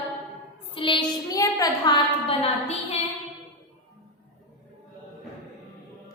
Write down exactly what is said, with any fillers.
श्लेष्मीय पदार्थ बनाती हैं।